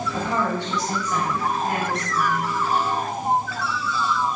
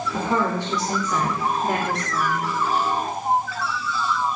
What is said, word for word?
A car was just inside. That was fun.